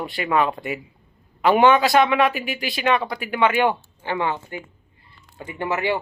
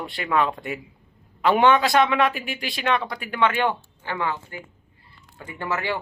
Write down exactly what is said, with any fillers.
Si mga kapatid. Ang mga kasama natin dito ay sina kapatid na Mario. Ay mga kapatid. Kapatid na Mario.